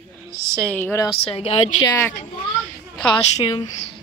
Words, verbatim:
see, what else? I got a Jack costume.